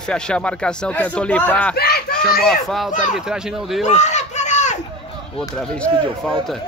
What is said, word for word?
Fecha a marcação, tentou limpar, chamou a falta, a arbitragem não deu. Outra vez pediu falta.